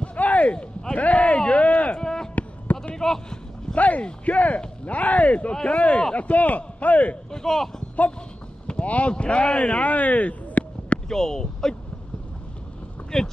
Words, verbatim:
Hey! Hey, good! Hey, good! Nice! Okay! That's all! Hey! Hop! Okay, nice! Go!